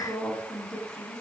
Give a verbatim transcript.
Drop in the